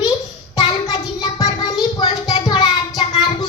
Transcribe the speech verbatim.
तालुका जिल्हा परभणी पोस्ट